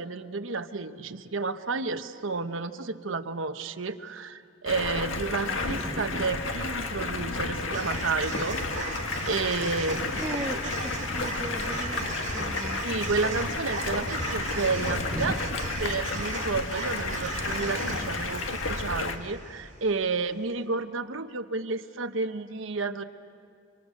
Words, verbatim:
Nel duemilasedici, si chiama Firestone, non so se tu la conosci, è di un artista che è indie producer, si chiama Kaito, e sì, quella canzone è veramente bella, perché mi ricorda, io ho duemilatredici anni e mi ricorda proprio quell'estate lì ad